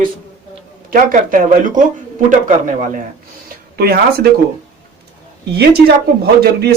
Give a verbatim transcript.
क्या करते हैं, वैल्यू को पुटअप करने वाले हैं। तो यहां से देखो ये चीज आपको बहुत जरूरी है